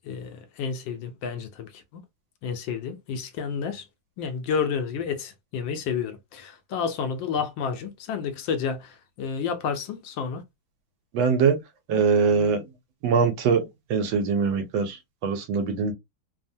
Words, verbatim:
Ee, en sevdiğim bence tabii ki bu. En sevdiğim İskender. Yani gördüğünüz gibi et yemeyi seviyorum. Daha sonra da lahmacun. Sen de kısaca e, yaparsın sonra. Ben de eee, mantı en sevdiğim yemekler arasında bilinir.